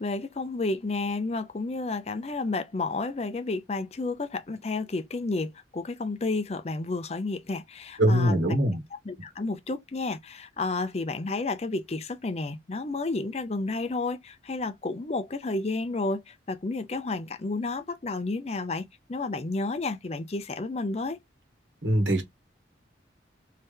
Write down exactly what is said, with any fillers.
về cái công việc nè, nhưng mà cũng như là cảm thấy là mệt mỏi về cái việc mà chưa có thể mà theo kịp cái nhịp của cái công ty khởi bạn vừa khởi nghiệp nè. Ờ, Đúng rồi, vậy đúng rồi. bạn cho mình hỏi một chút nha, ờ, thì bạn thấy là cái việc kiệt sức này nè, nó mới diễn ra gần đây thôi, hay là cũng một cái thời gian rồi? Và cũng như cái hoàn cảnh của nó bắt đầu như thế nào vậy? Nếu mà bạn nhớ nha, thì bạn chia sẻ với mình với. Ừm, thiệt